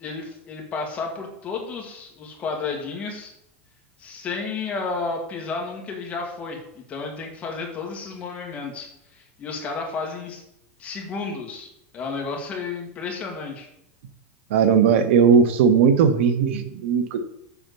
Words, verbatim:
ele, ele passar por todos os quadradinhos sem uh, pisar num que ele já foi. Então ele tem que fazer todos esses movimentos. E os caras fazem em segundos. É um negócio impressionante. Caramba, eu sou muito ruim